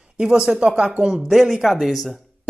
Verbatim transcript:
e você tocar com delicadeza,